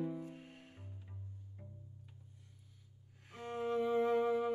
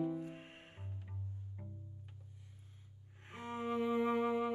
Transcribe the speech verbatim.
(no speech)